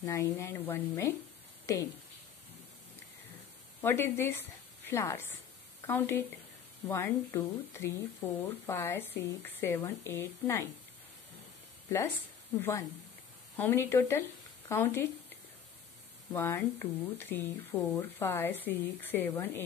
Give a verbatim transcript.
Nine and one में ten. What is this? Flowers. Count it. One, two, three, four, five, six, seven, eight, nine. Plus one. How many total? Count it. One, two, three, four, five, six, seven, eight.